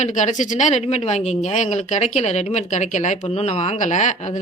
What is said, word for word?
Readymade கிடச்சிச்சின்னா readymade வாங்கிங்க. எங்களுக்கு கிடைக்கல, ரெடிமேட் கிடைக்கல, இப்போ இன்னும் நான் வாங்கலை. அது